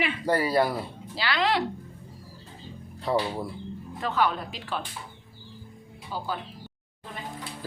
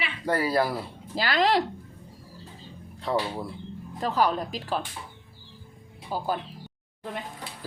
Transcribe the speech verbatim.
ได้ยังนี่ยังเข้าแล้วบุญเจ้าเข้าเลยปิดก่อนพอก่อนใช่ไหม